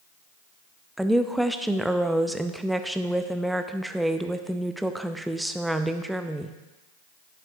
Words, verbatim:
A new question arose in connection with American trade with the neutral countries surrounding Germany.